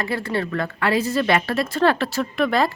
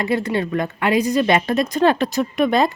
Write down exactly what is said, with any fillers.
আগের দিনের ব্লগ। আর এই যে যে ব্যাগটা দেখছো না, একটা ছোট্ট ব্যাগ,